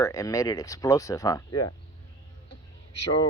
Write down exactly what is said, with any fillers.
and made it explosive, huh? Yeah. So